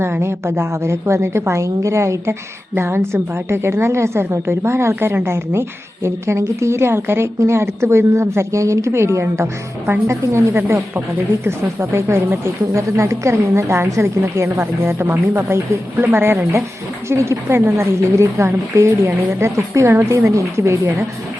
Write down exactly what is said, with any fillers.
ആണ്. അപ്പോൾ ദാ അവരൊക്കെ വന്നിട്ട് ഭയങ്കരമായിട്ട് ഡാൻസും പാട്ടൊക്കെ ആയിട്ട് നല്ല രസമായിരുന്നു കേട്ടോ. ഒരുപാട് ആൾക്കാരുണ്ടായിരുന്നേ. എനിക്കാണെങ്കിൽ തീരെ ആൾക്കാരെ ഇങ്ങനെ അടുത്ത് പോയി നിന്ന് സംസാരിക്കാൻ എനിക്ക് പേടിയാണ് കേട്ടോ. പണ്ടൊക്കെ ഞാൻ ഇവരുടെ ഒപ്പം, അതായത് ഈ ക്രിസ്മസ് പപ്പയൊക്കെ വരുമ്പോഴത്തേക്കും ഇവരുടെ നടുക്കിറങ്ങി നിന്ന് ഡാൻസ് കളിക്കുന്നൊക്കെയാണ് പറഞ്ഞത് കേട്ടോ. മമ്മിയും പപ്പയ്ക്ക് എപ്പോഴും പറയാറുണ്ട്. പക്ഷെ എനിക്കിപ്പോൾ എന്താണെന്നറിയില്ല, ഇവരെയൊക്കെ കാണുമ്പോൾ പേടിയാണ്. ഇവരുടെ തൊപ്പി കാണുമ്പോഴത്തേക്കും തന്നെ എനിക്ക് പേടിയാണ്.